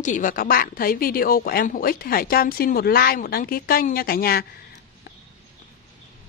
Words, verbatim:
chị và các bạn thấy video của em hữu ích thì hãy cho em xin một like, một đăng ký kênh nha cả nhà.